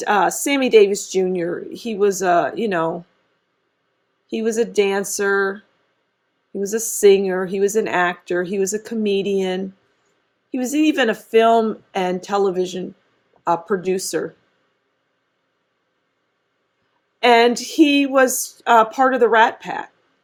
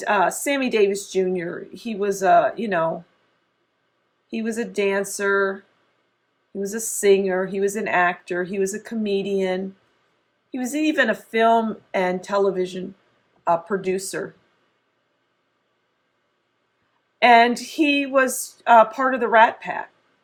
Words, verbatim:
uh, Sammy Davis Junior He was a, you know, he was a dancer. He was a singer. He was an actor. He was a comedian. He was even a film and television uh, producer. And he was uh, part of the Rat Pack.